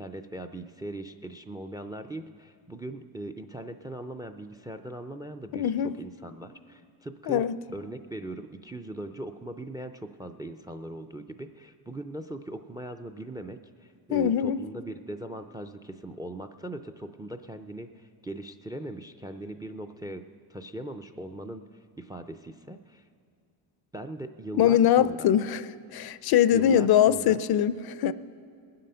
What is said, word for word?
İnternet veya bilgisayara eriş, erişimi olmayanlar değil, bugün e, internetten anlamayan, bilgisayardan anlamayan da Hı hı. birçok insan var. Tıpkı Evet. örnek veriyorum iki yüz yıl önce okuma bilmeyen çok fazla insanlar olduğu gibi, bugün nasıl ki okuma yazma bilmemek Hı e, hı. toplumda bir dezavantajlı kesim olmaktan öte toplumda kendini geliştirememiş, kendini bir noktaya taşıyamamış olmanın ifadesi ise ben de yıllar Mami ne sonra, yaptın? Şey dedin ya, yıllar doğal sonra seçilim.